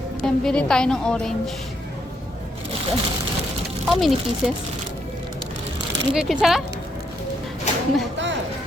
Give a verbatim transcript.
Then, bili tayo ng orange. How many pieces? 이거 괜찮아?